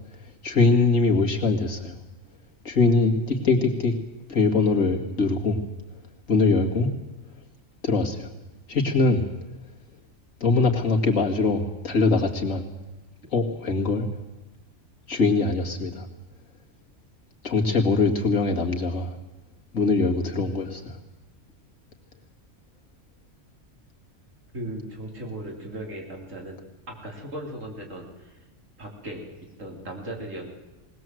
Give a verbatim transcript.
주인님이 올 시간이 됐어요. 주인이 띡띡띡띡 비밀번호를 누르고 문을 열고 들어왔어요. 시추는 너무나 반갑게 맞으러 달려나갔지만 어? 웬걸? 주인이 아니었습니다. 정체 모를 두 명의 남자가 문을 열고 들어온 거였어요. 그 정체 모를 두 명의 남자는 아까 소곤소곤대던 밖에 있던 남자들이었